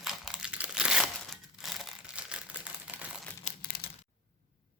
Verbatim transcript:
(no speech)